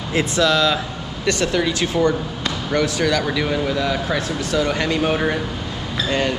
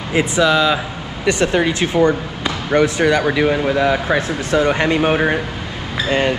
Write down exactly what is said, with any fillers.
It's uh, this is a thirty-two Ford Roadster that we're doing with a Chrysler DeSoto Hemi motor in, and